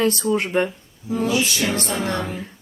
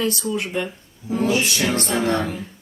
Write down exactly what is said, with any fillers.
służby. Módl się za nami.